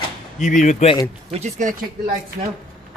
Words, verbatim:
you'll be regretting. We're just gonna check the lights now.